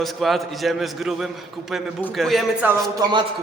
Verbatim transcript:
Skład, idziemy z grubym, kupujemy bułkę. Kupujemy cały automat.